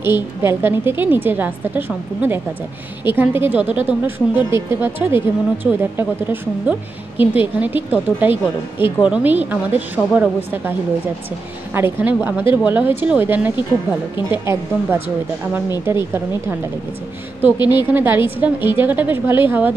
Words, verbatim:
এই ব্যালকানি থেকে নিচের রাস্তাটা সম্পূর্ণ দেখা যায়। এখান থেকে যতটা তোমরা সুন্দর দেখতে পাচ্ছ, দেখে মনে হচ্ছে ওয়েদারটা কতটা সুন্দর, কিন্তু এখানে ঠিক ততটাই গরম। এই গরমেই আমাদের সবার অবস্থা কাহিল হয়ে যাচ্ছে। আর এখানে আমাদের বলা হয়েছিল ওয়েদার নাকি খুব ভালো, কিন্তু একদম বাজে ওয়েদার। আমার মেয়েটার এই কারণেই ঠান্ডা লেগেছে। তো ওকে নিয়ে এখানে দাঁড়িয়েছিলাম। এই জায়গাটা বেশ ভালোই হাওয়া